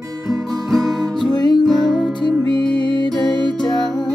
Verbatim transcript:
ช่วยเงาที่มีได้จาก